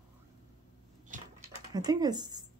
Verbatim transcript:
I think it's